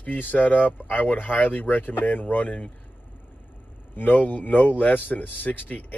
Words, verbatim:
speed setup, I would highly recommend running no no less than a sixty